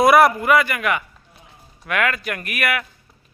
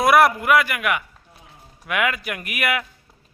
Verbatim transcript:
ਤੋਰਾ ਪੂਰਾ ਚੰਗਾ, ਵੈੜ ਚੰਗੀ ਆ।